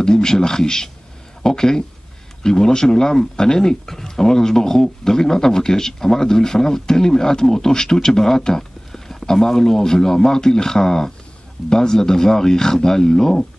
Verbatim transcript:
בדים של אחיש. אוקיי, ריבונו של עולם, ענני. אמר הקדוש ברוך הוא, דוד, מה אתה מבקש? אמר לדוד לפניו, תן לי מעט מאותו שטות שבראת. אמר לו, ולא אמרתי לך, בז לדבר יחבל לו?